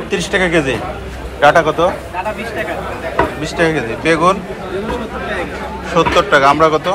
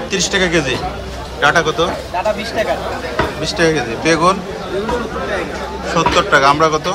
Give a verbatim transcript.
তিরিশ টাকা KG. Data কত? বিশ টাকা কেজি। বেগুন সত্তর টাকা। আমরা কত?